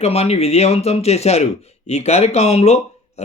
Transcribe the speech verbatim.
కార్యక్రమాన్ని విజయవంతం చేశారు. ఈ కార్యక్రమంలో